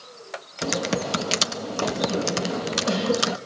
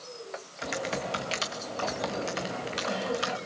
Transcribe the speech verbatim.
(no speech)